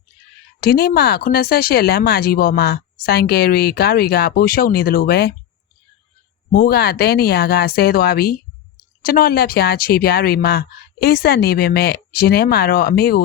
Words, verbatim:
ဒီနေ့မှခုနှစ်ဆယ့်ရှစ်လမ်းမကြီးပေါ်မှာဆိုင်ကယ်တွေကားတွေကပိုရှုပ်နေတယ်လို့ပဲမိုးကတဲနေရကဆဲသွားပြီကျွန်တော်လက်ဖြားခြေပြားတွေမှာအေးဆက်နေပေမဲ့ရင်ထဲမှာတော့အမေကို